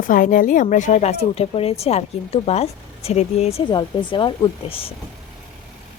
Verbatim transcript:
Finally আমরা সবাই বাসে উঠে পড়েছি আর কিন্তু বাস ছেড়ে দিয়েছে জলপেশ যাওয়ার উদ্দেশ্যে।